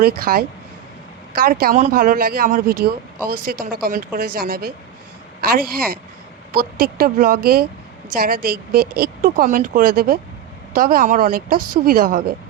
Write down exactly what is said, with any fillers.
করে খায়। কার কেমন ভালো লাগে আমার ভিডিও অবশ্যই তোমরা কমেন্ট করে জানাবে। আর হ্যাঁ, প্রত্যেকটা ব্লগে যারা দেখবে একটু কমেন্ট করে দেবে, তবে আমার অনেকটা সুবিধা হবে।